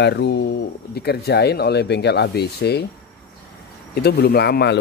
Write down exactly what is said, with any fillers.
baru dikerjain oleh bengkel A B C itu belum lama loh.